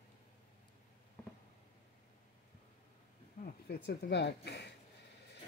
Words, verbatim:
Oh, fits at the back.